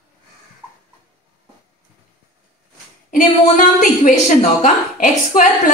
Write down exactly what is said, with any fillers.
ഇനി മൂന്നാമത്തെ ഇക്വേഷൻ നോക്കാം. X square